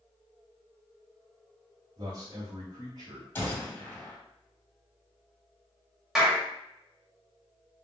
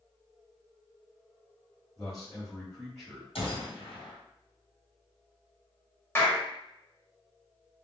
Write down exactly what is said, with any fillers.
Thus every creature